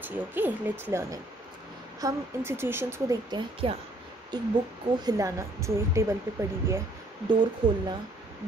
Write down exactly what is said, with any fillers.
Okay, let's learn it. हम इन situations को देखते हैं। क्या? एक बुक को हिलाना जो एक टेबल पे पड़ी हुई है, डोर खोलना,